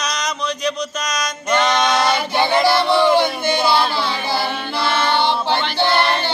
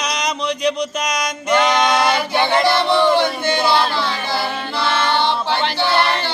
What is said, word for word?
చెబుతాంది జగడము